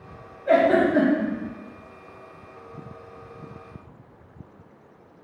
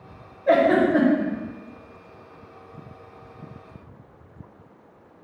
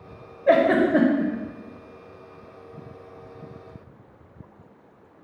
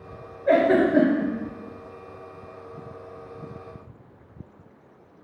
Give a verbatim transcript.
(no speech)